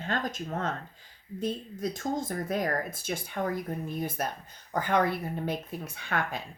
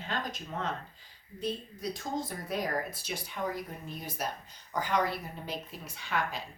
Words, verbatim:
have what you want. The, the tools are there. It's just, how are you going to use them? Or how are you going to make things happen?